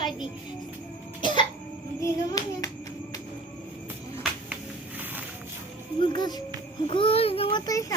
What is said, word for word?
Hindi. Hindi naman yan. Hugas, hugas, namatay siya.